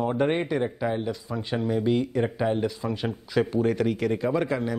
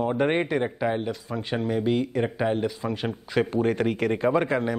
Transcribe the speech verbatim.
moderate erectile dysfunction में भी erectile dysfunction से पूरे तरीके रिकवर करने